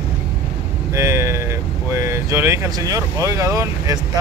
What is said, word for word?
eh, pues yo le dije al señor, oiga don, está